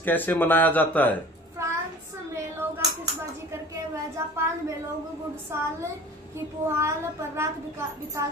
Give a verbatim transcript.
कैसे मनाया जाता है? फ्रांस में लोग आतिशबाजी करके व जापान में लोग गुड साल की फुहार पर रात बिता